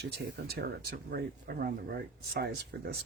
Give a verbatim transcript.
tape and tear it to right around the right size for this